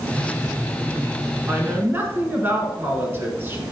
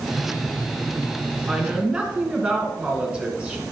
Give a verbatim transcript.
I know nothing about politics.